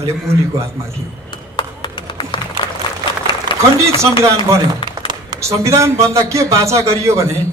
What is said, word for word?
मुनिको हातमा थियो। खण्डित संविधान बन्यो। संविधान बन्दा के बाचा गरियो भने